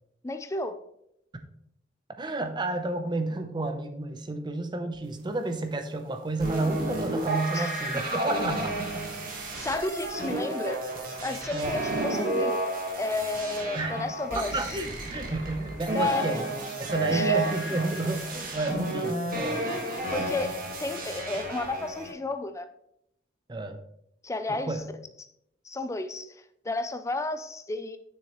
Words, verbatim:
Na H B O. Ah, eu tava comentando com um amigo mais cedo que é justamente isso. Toda vez que você quer assistir alguma coisa, tá na única plataforma que você não assina. Sabe o que isso me lembra? Mas você não conhece que você viu. É... The Last of Us. Essa daí é... Porque tem, é uma adaptação de jogo, né? Ah. Que, aliás, são dois. The Last of Us e